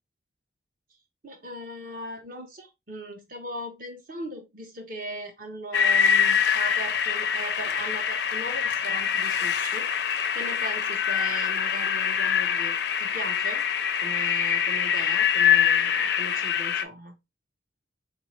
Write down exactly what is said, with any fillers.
Ma, eh, non so, mm, stavo pensando, visto che hanno, mm, aperto, è aper- hanno aperto un nuovo ristorante di sushi, che ne pensi se magari andiamo lì? Ti piace come, come idea, come, come cibo, insomma?